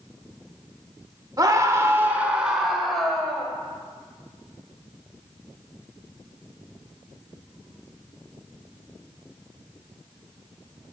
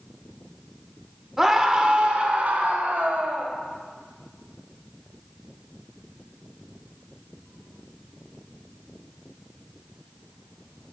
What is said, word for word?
(no speech)